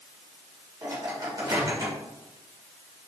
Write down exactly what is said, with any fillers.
(no speech)